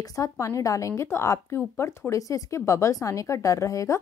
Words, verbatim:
एक साथ पानी डालेंगे तो आपके ऊपर थोड़े से इसके बबल्स आने का डर रहेगा